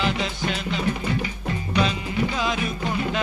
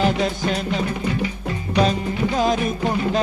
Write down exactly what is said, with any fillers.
దర్శనం బంగారు కొండ